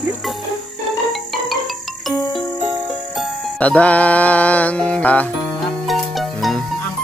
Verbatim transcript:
Tadang! Ah.